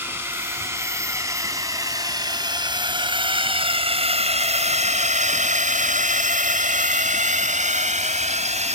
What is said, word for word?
(no speech)